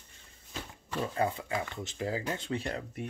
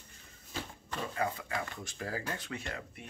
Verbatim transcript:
little Alpha Outpost bag. Next we have the